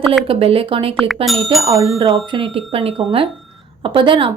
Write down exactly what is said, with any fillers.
பக்கத்துல இருக்க பெல் ஐகானை கிளிக் பண்ணிட்டு ஆல்ன்ற ஆப்ஷனை டிக் பண்ணிக்கோங்க. அப்பதான் நான்